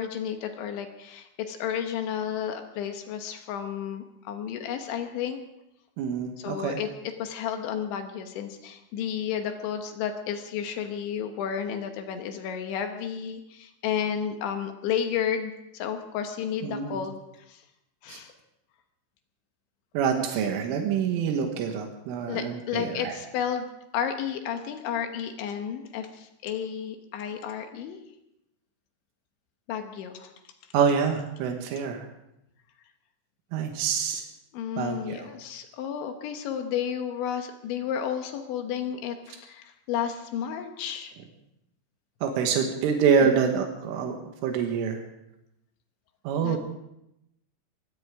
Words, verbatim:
originated, or like its original place was from um U S, I think. Mm, So okay. it, it was held on Baguio, since the the clothes that is usually worn in that event is very heavy and um layered. So of course you need the Mm, cold. Rad Fair. Let me look it up. Like, Rad like it's Fair. spelled R E, I think R E N F A I R E, Baguio. Oh yeah, Red Fair. Nice. Mm, Baguio. yes. Oh, okay. So they was they were also holding it last March. Okay, so i- they are done uh, uh, for the year. Oh,